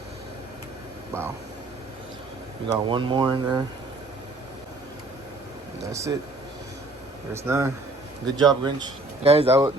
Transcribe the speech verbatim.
Wow. We got one more in there. And that's it. There's none. Good job, Grinch. Guys, I would